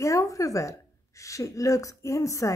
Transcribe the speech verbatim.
Everywhere she looks inside.